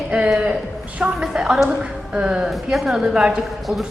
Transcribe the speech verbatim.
Ee, şu an mesela aralık, e, fiyat aralığı verecek olursak